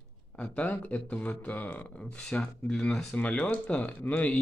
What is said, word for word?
А так, это вот э, вся длина самолета, ну и